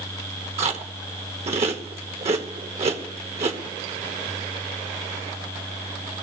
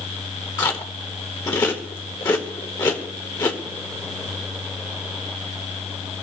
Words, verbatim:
(no speech)